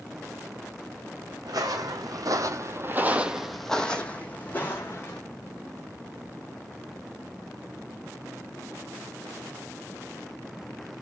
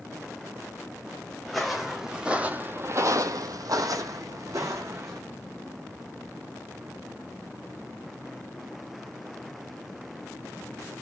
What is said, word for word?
(no speech)